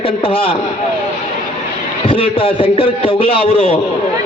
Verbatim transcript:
ಶ್ರೀಯುತ ಶಂಕರ್ ಚೌಗಲ ಅವರು